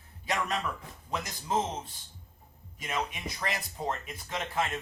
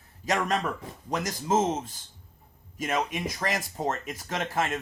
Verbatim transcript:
You got to remember, when this moves, you know, in transport, it's going to kind of